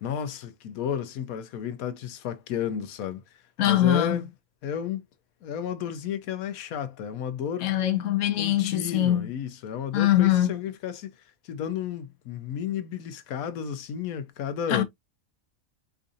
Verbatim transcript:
nossa, que dor, assim, parece que alguém tá te esfaqueando, sabe? Mas é, Aham. é um, é uma dorzinha que ela é chata, é uma dor Ela é inconveniente, contínua, sim. isso. É uma dor, pensa se Aham. alguém ficasse te dando um mini beliscadas, assim, a cada